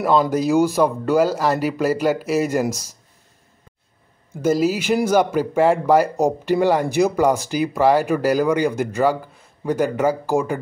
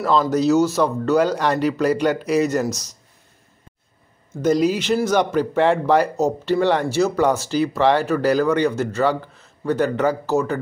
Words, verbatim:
on the use of dual antiplatelet agents. The lesions are prepared by optimal angioplasty prior to delivery of the drug with a drug-coated